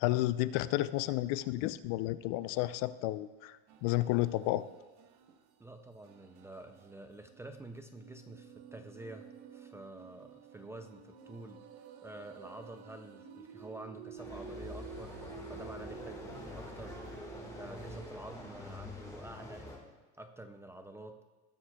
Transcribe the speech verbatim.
هل دي بتختلف مثلا من جسم لجسم ولا هي بتبقى نصايح ثابتة ولازم كله يطبقها؟ لا طبعا ال... ال... الاختلاف من جسم لجسم في التغذية، في في الوزن، في الطول، آه العضل، هل هو عنده كثافة عضلية أكبر فده معناه بيحتاج بروتين أكتر، آه كثافة العظم عنده أعلى أكتر من العضلات.